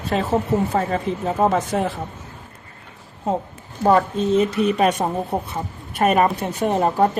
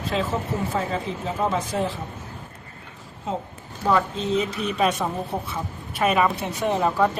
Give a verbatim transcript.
ใช้ควบคุมไฟกระพริบแล้วก็บัสเซอร์ครับหกบอร์ด อี เอส พี แปดสองหกหกครับใช้รับเซนเซอร์แล้วก็แจ้ง